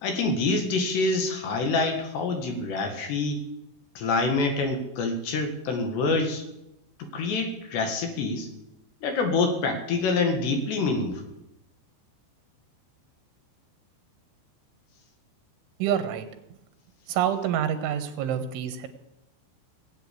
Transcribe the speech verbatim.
I think these dishes highlight how geography, climate, and culture converge to create recipes that are both practical and deeply meaningful. You're right. South America is full of these